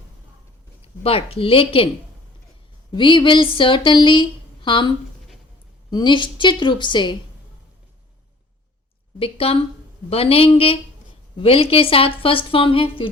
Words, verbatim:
But लेकिन we will certainly, हम निश्चित रूप से बिकम, बनेंगे। विल के साथ फर्स्ट फॉर्म है